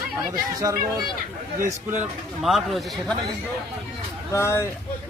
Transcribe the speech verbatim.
আমাদের শিশারগড় যে স্কুলের মাঠ রয়েছে সেখানে কিন্তু প্রায়